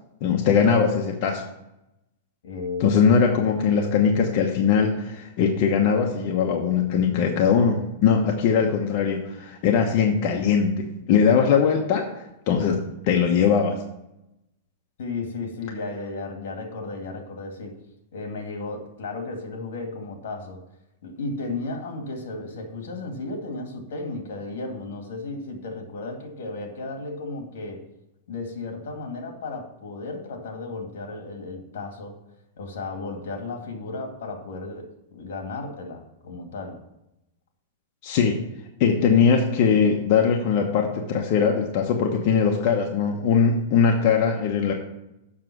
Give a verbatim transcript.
Digamos, te ganabas ese tazo. Eh, Entonces no era como que en las canicas que al final el que ganaba se llevaba una canica de cada uno. No, aquí era al contrario. Era así en caliente. Le dabas la vuelta, entonces te lo llevabas. Sí, sí, sí, ya, ya, ya, ya recordé, ya recordé, sí. Eh, me llegó, claro que sí lo jugué como tazo. Y tenía, aunque se, se escucha sencillo, tenía su técnica, Guillermo. No sé si, si te recuerdas que, que había que darle como que de cierta manera para poder tratar de voltear el, el- el tazo, o sea, voltear la figura para poder ganártela como tal. Sí, eh, tenías que darle con la parte trasera del tazo porque tiene dos caras, ¿no? Un- una cara era la